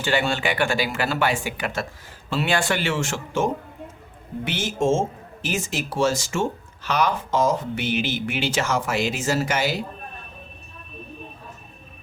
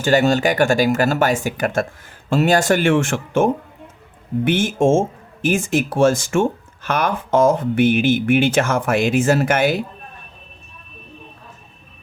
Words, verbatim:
Diagonal काय करतात, एकमेकांना बायसेक्ट करतात. मग मी असं लिहू शकतो B O is equals to half of B D. बी डीचा हाफ आहे. रिझन काय आहे,